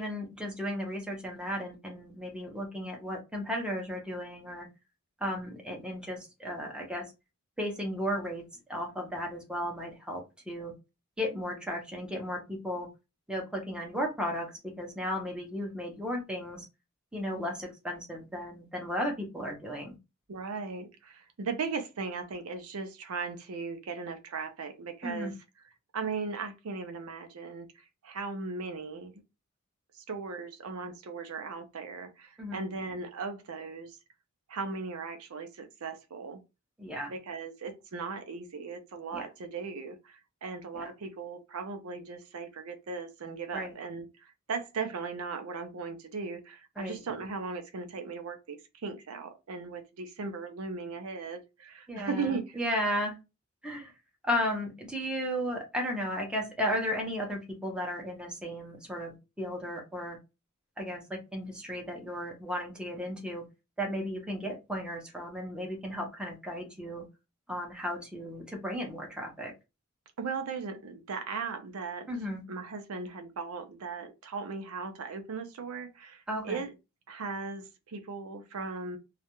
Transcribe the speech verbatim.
even just doing the research in that and, and maybe looking at what competitors are doing or um, and, and just, uh, I guess, basing your rates off of that as well might help to get more traction and get more people, you know, clicking on your products because now maybe you've made your things, you know, less expensive than than what other people are doing. Right. The biggest thing I think is just trying to get enough traffic because hmm I mean, I can't even imagine how many stores, online stores are out there. hmm And then of those, how many are actually successful? Yeah. Because it's not easy. It's a Yeah. lot to do. And a lot Yeah. of people probably just say, forget this and give up. Right. And that's definitely not what I'm going to do. I Right. just don't know how long it's going to take me to work these kinks out. And with December looming ahead, Yeah. Yeah. Um, do you, I don't know, I guess, are there any other people that are in the same sort of field or, or I guess like industry that you're wanting to get into that maybe you can get pointers from and maybe can help kind of guide you on how to to bring in more traffic? well, there's a, the app that Mm-hmm. my husband had bought that taught me how to open the store. Okay. It has people from